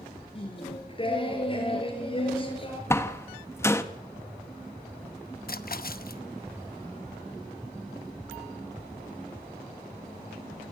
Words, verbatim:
(no speech)